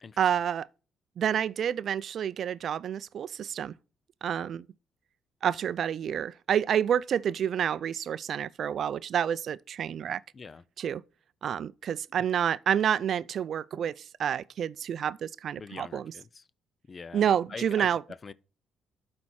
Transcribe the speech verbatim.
Interesting. Uh, then I did eventually get a job in the school system, um, after about a year. I I worked at the Juvenile Resource Center for a while, which that was a train wreck Yeah. too, Um, because 'cause I'm not I'm not meant to work with, uh, kids who have those kind of With younger problems. kids. Yeah. No, I I could juvenile definitely